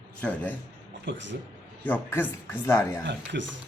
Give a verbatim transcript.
Söyle. Kupa kızı. Yok kız, kızlar yani. Ha, kız.